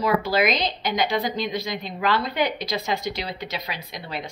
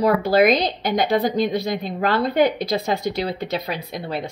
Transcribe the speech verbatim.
more blurry, and that doesn't mean there's anything wrong with it. It just has to do with the difference in the way the